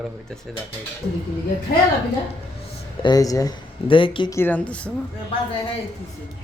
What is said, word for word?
হইতেছে দেখাই এই যে দেখ কি কি রান্তেছো